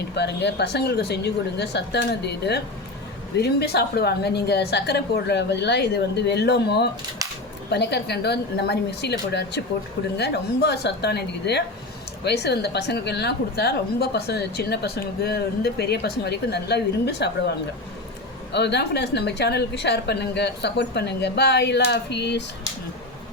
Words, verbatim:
பாருங்கள், பசங்களுக்கு செஞ்சு கொடுங்க, சத்தானது இது, விரும்பி சாப்பிடுவாங்க. நீங்கள் சர்க்கரை போடுற பதிலாக இது வந்து வெல்லமோ பனக்கற்கண்டோ இந்த மாதிரி மிக்சியில் போட்டு அரைச்சி போட்டு கொடுங்க. ரொம்ப சத்தானது இது. வயசு வந்த பசங்களுக்கெல்லாம் கொடுத்தா ரொம்ப பசங்க, சின்ன பசங்களுக்கு வந்து பெரிய பசங்க வரைக்கும் நல்லா விரும்பி சாப்பிடுவாங்க. அவ்வளோதான் ஃப்ரெண்ட்ஸ். நம்ம சேனலுக்கு ஷேர் பண்ணுங்கள், சப்போர்ட் பண்ணுங்கள். பாய், லவ், பீஸ்.